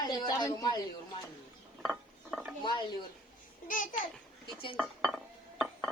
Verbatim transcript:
माळलीवर माळलीवर माळलीवर kitchen